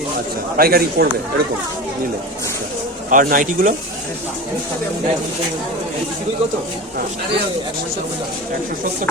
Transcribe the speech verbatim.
আচ্ছা পাইকারি পড়বে এরকম নিলে। আচ্ছা আর নাইটিগুলো কত? একশো সত্তর